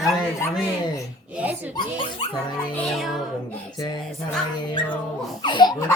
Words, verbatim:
삼회 삼회 예수님 사랑해요 공동체 사랑해요